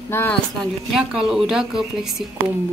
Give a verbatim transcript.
Nah, selanjutnya kalau udah ke fleksi combo,